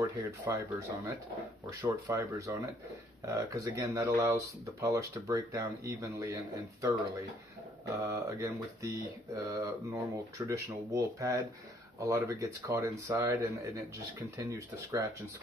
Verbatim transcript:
short-haired fibers on it, or short fibers on it, because uh, again, that allows the polish to break down evenly and, and thoroughly. Uh, again, with the uh, normal traditional wool pad, a lot of it gets caught inside, and, and it just continues to scratch and scratch.